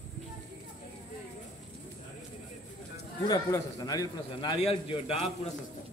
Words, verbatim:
पूरा पूरा सस्ता, नारियल पूरा सस्ता, नारियल जो डाब पूरा सस्ता।